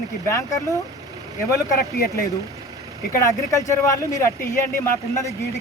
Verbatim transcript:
బ్యాంకర్లు ఎవరు కరెక్ట్ ఇవ్వట్లేదు. ఇక్కడ అగ్రికల్చర్ వాళ్ళు మీరు అట్టి ఇవ్వండి, మాకున్నది గీడి